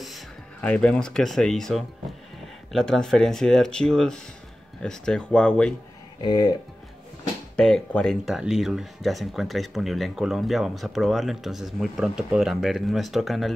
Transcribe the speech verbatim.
ahí vemos que se hizo la transferencia de archivos. Este Huawei eh, P cuarenta Lite ya se encuentra disponible en Colombia. Vamos a probarlo, entonces muy pronto podrán ver en nuestro canal